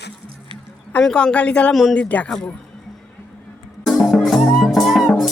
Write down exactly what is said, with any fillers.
আমি কঙ্কালীতলা মন্দির দেখাবো।